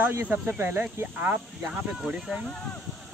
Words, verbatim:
ये सबसे पहले कि आप यहाँ पे घोड़े से आएंगे